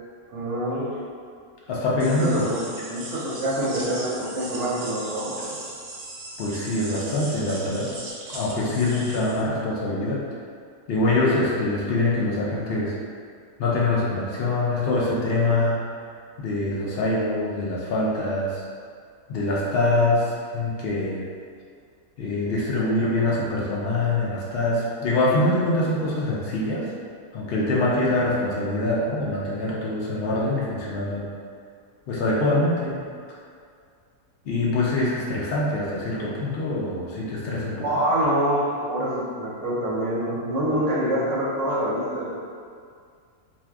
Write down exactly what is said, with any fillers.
Está pegando não. Poesía bastante, la verdad. Aunque sí es mucha más responsabilidad. Digo, ellos este, les piden que los agentes no tengan infracciones, todo ese tema de los aibos, de las faltas, de las T A S, que eh, distribuir bien a su personal en las T A S. Digo, al final de cuentas son cosas sencillas, aunque el tema aquí es la responsabilidad, ¿no?, de mantener todo eso en orden y funcionando pues adecuadamente. Y pues es estresante hasta cierto punto, sí te estresa un poco. Ah, no, ahora sí que me acuerdo también. No, nunca llegaste a ver toda la vida.